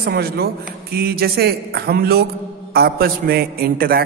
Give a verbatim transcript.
समझ लो कि जैसे हम लोग आपस में इंटरैक्ट